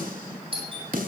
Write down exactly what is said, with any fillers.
(no speech)